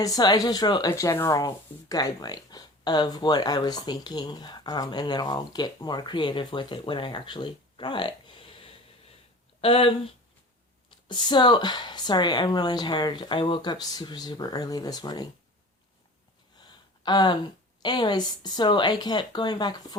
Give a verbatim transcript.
So I just wrote a general guideline of what I was thinking, um, and then I'll get more creative with it when I actually draw it. Um, so, sorry, I'm really tired. I woke up super, super early this morning. Um, anyways, so I kept going back and forth